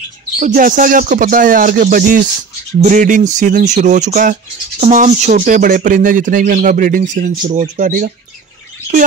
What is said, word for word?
तो जैसा कि आपको पता है यार कि बजीज ब्रीडिंग सीज़न शुरू हो चुका है। तमाम छोटे बड़े परिंदे जितने भी उनका ब्रीडिंग सीज़न शुरू हो चुका है, ठीक है। तो